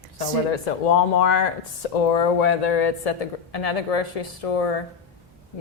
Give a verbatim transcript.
So, so whether it's at Walmart or whether it's at the, another grocery store,